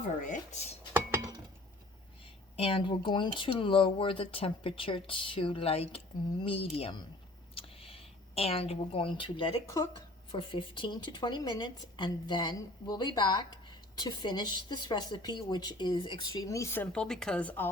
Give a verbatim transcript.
cover it. And we're going to lower the temperature to like medium. And we're going to let it cook for fifteen to twenty minutes, and then we'll be back to finish this recipe, which is extremely simple because all